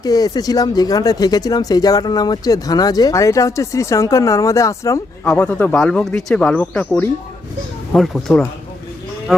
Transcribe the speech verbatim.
এসেছিলাম যেখানটায় থেকেছিলাম সেই জায়গাটার নাম হচ্ছে ধানাজে, আর এটা হচ্ছে শ্রী শঙ্কর নর্মদা আশ্রম। আপাতত বালভোগ দিচ্ছে, বালভোগটা করি অল্প থোড়া।